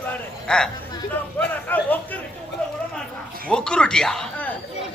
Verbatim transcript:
ஒக்கு ரொட்டியா?